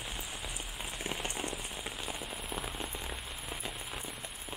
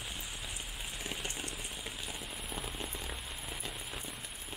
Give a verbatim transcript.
(no speech)